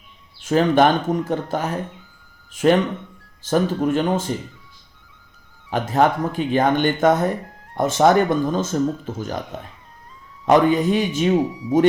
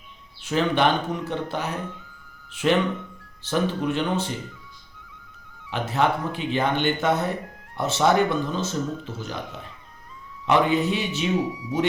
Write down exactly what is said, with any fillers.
स्वयं दान पुण्य करता है, स्वयं संत गुरुजनों से अध्यात्म की ज्ञान लेता है और सारे बंधनों से मुक्त हो जाता है। और यही जीव बुरे